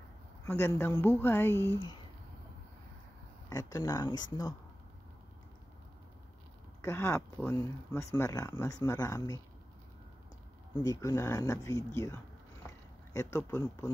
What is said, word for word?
Magandang buhay. Ito na ang snow. Kahapon, mas, mara mas marami. Hindi ko na na-video. Ito punpun.